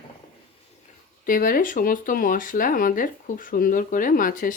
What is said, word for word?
তো এবারে সমস্ত মশলা আমাদের খুব সুন্দর করে মাছের